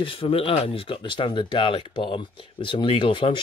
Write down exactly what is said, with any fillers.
From it, ah, and he's got the standard Dalek bottom with some legal flam